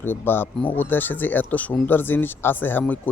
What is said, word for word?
বাপ, মো উদ্দেশ্যে যে এত সুন্দর জিনিস আছে হ্যাঁ মুই